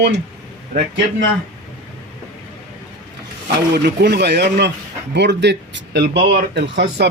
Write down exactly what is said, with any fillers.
ركبنا او نكون غيرنا بوردة الباور الخاصة